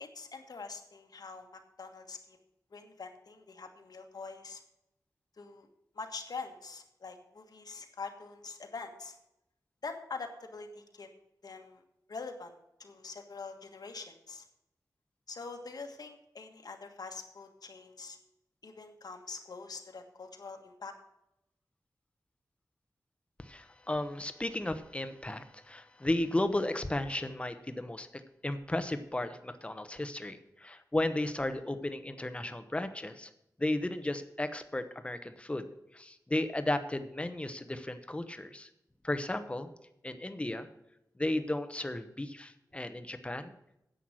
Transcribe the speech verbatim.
It's interesting how McDonald's keep reinventing the Happy Meal toys to match trends like movies, cartoons, events. That adaptability keeps them relevant through several generations. So, do you think any other fast food chains even comes close to that cultural impact? Um, speaking of impact, the global expansion might be the most e- impressive part of McDonald's history. When they started opening international branches, they didn't just export American food, they adapted menus to different cultures. For example, in India, they don't serve beef, and in Japan,